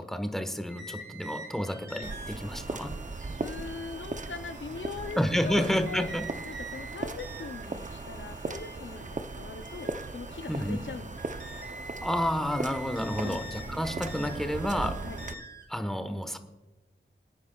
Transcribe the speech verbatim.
とか見たりするのちょっとでも遠ざけたりできました？うーん、どうかな、微妙ですね。なんかそのさんじゅっぷんとしたら、さんじゅっぷんまでに終わると、その木が枯れてしまうので、うんうん。ちゃうんですよ。ああ、なるほどなるほど。じゃ、枯らしたくなければ、はい。あの、もうさ